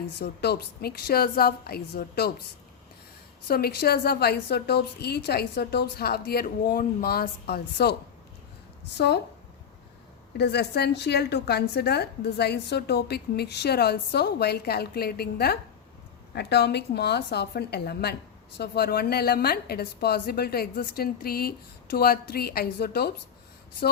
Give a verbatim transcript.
isotopes, mixtures of isotopes. So mixtures of isotopes, each isotopes have their own mass also. So it is essential to consider this isotopic mixture also while calculating the atomic mass of an element. So for one element, it is possible to exist in three, two or three isotopes.